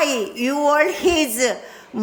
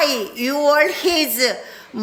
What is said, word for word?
You are his